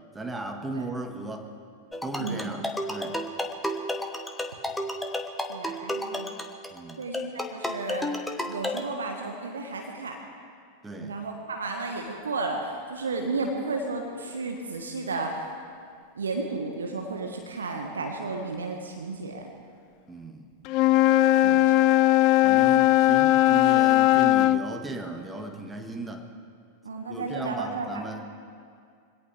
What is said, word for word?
咱俩不谋而合，都是这样，对。对，现在就是有时候吧，手机给孩子看，对，然后看完了也就过了，就是你也不会说去仔细的研读，比如说或者去看感受里面的情节。嗯。是，反正今天跟你聊电影聊得挺开心的。哦，那就这样吧，咱们。